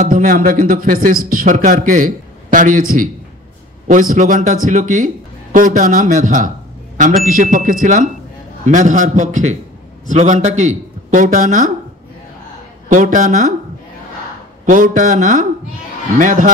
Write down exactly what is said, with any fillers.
মাধ্যমে আমরা কিন্তু ফ্যাসিস্ট সরকারকে তাড়িয়েছি। ওই স্লোগানটা ছিল কি? কোটা না মেধা। আমরা কিসের পক্ষে ছিলাম? মেধার পক্ষে। স্লোগানটা কি? কোটা না কোটা না কোটা না মেধা।